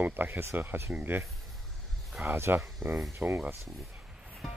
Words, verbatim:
딱 해서 하시는 게 가장 음, 좋은 것 같습니다.